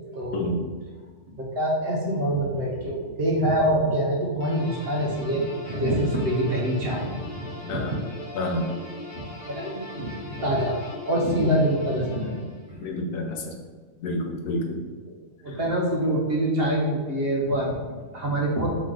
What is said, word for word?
तो हुँ। बका ऐसी मोहब्बत बैठ के देख रहा है और क्या है कि तुम्हारी मुस्कान ऐसी है जैसे सुबह की पहली चाय। हाँ, हाँ। हाँ, हाँ। है ना? ताज़ा और सीधा दिल तक असर है। दिल पे असर। बिल्कुल, बिल्कुल। होता है ना सुबह उठते ही जो चाय मिलती है वो आप हमारे बहुत